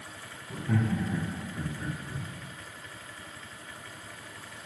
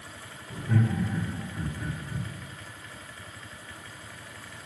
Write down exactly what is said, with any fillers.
(no speech)